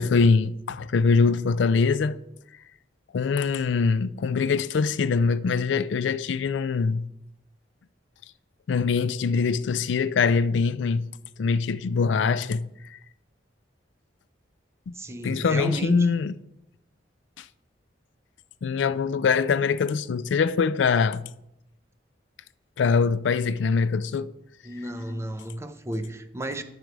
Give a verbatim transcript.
foi, foi ver o jogo do Fortaleza com, com briga de torcida, mas eu já, eu já tive num, num ambiente de briga de torcida, cara, e é bem ruim. Tomei tiro de borracha, Sim, principalmente realmente. em, em alguns lugares da América do Sul. Você já foi para para outro país aqui na América do Sul? Não, não, nunca fui. Mas